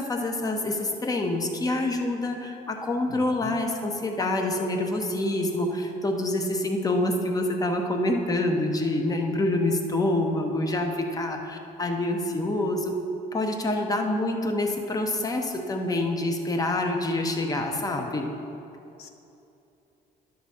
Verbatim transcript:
fazer essas esses treinos que ajuda a controlar essa ansiedade, esse nervosismo, todos esses sintomas que você estava comentando de, né, embrulho no estômago, já ficar ali ansioso, pode te ajudar muito nesse processo também de esperar o dia chegar, sabe?